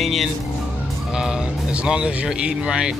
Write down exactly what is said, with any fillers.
Uh, as long as you're eating right,